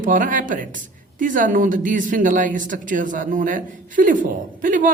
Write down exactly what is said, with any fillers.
For apparatus, these are known that these finger-like structures are known as filiform. Filiform